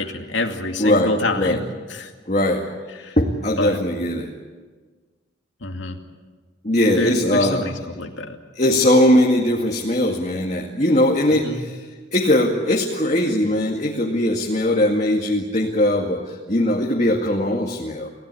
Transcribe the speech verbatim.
every single Right, right, time. right. I But definitely get it. Mhm. Yeah, it's, There's there's so many uh songs like that. it's so many different smells, man, that you know, and it Mhm. it could it's crazy, man. It could be a smell that made you think of, you know, it could be a cologne smell.